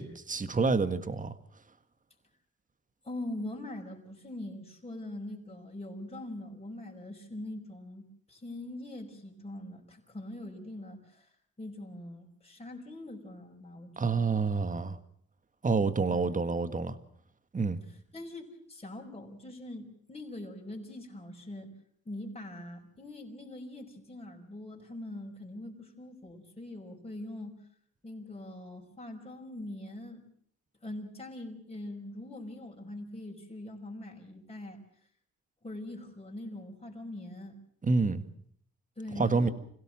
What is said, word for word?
洗出来的那种啊。哦，我买的不是你说的那个油状的，我买的是那种偏液体状的，它可能有一定的那种杀菌的作用吧，我觉得。啊，哦，我懂了，我懂了，我懂了。嗯，但是小狗就是那个有一个技巧是，你把因为那个液体进耳朵，它们肯定会不舒服，所以我会用那个化妆棉。嗯，家里嗯如果没有的话，你可以去药房买一袋或者一盒那种化妆棉。嗯，对，化妆品。然后